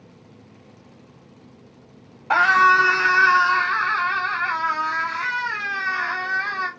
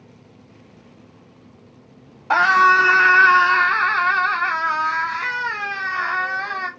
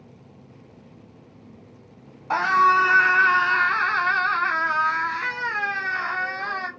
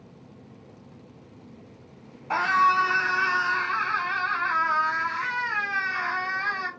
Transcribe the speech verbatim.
Ah!